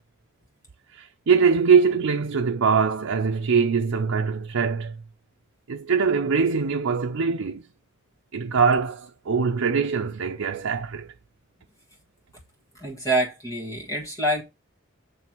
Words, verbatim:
Yet education clings to the past as if change is some kind of threat. Instead of embracing new possibilities, it guards old traditions like they are sacred. Exactly. It's like